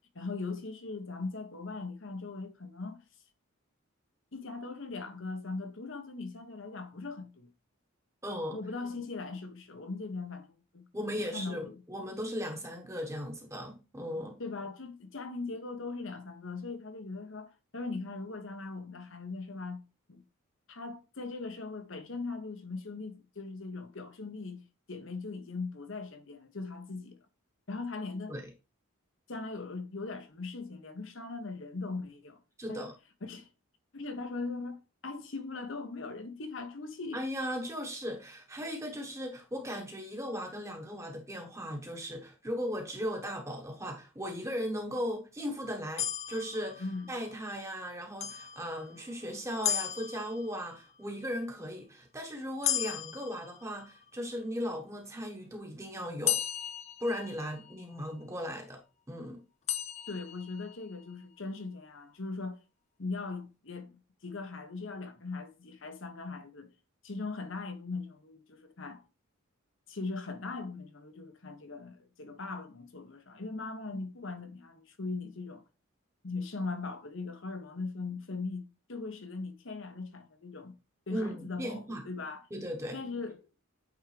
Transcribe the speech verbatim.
然后尤其是咱们在国外，你看周围可能一家都是两个、三个，独生子女相对来讲不是很多。我不知嗯。道新西兰是不是，我们这边反正我们也看到是，我们都是两三个这样子的。嗯。对吧？就家庭结构都是两三个，所以他就觉得说，他说你看，如果将来我们的孩子是吧，嗯他在这个社会本身他就什么兄弟，就是这种表兄弟姐妹就已经不在身边了，就他自己了，然后他连个对。将来有有点什么事情，连个商量的人都没有，而且是的。而且而且他说他说挨欺负了都没有人替他出气。哎呀，就是还有一个就是，我感觉一个娃跟两个娃的变化就是，如果我只有大宝的话，我一个人能够应付得来，就是嗯带他呀，然后嗯去学校呀，做家务啊，我一个人可以。但是如果两个娃的话，就是你老公的参与度一定要有，不然你来你忙不过来的。嗯。对，我觉得这个就是真是这样，就是说你要也几个孩子，是要两个孩子，几还是三个孩子，其中很大一部分程度就是看，其实很大一部分程度就是看这个这个爸爸能做多少，因为妈妈你不管怎么样，你出于你这种，你生完宝宝这个荷尔蒙的分分泌，就会使得你天然的产生这种对孩子嗯，的保护，变化。对吧？对对对。但是